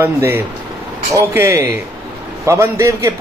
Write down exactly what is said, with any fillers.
पवन देव। Okay, पवन देव के